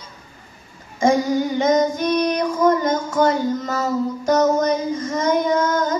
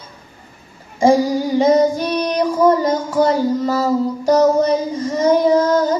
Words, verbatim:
الذي خلق الموت والحياة